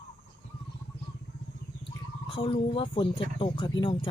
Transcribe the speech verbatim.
เขารู้ว่าฝนจะตกค่ะพี่น้องจ้ะ